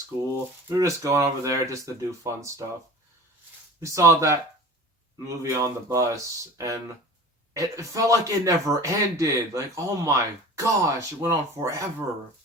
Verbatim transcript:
school. We were just going over there just to do fun stuff. We saw that movie on the bus, and it felt like it never ended. Like, oh my gosh, it went on forever.